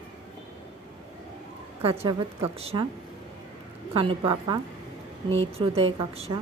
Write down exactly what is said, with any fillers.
కచవత్ కక్ష, కనుపాప, నేత్రోదయ కక్ష,